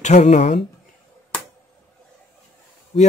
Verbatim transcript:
turn on. We